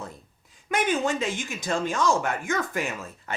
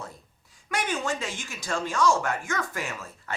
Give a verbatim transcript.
Maybe one day you can tell me all about your family.